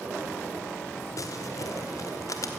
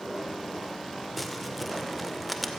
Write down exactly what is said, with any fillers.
(no speech)